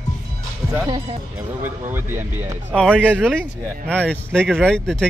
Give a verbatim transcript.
What's that? Yeah, we're with we're with the N B A. So. Oh, are you guys really? Yeah. Nice. Lakers, right? They take.